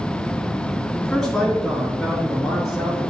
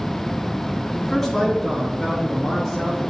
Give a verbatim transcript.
The first light dawned about in the lot south of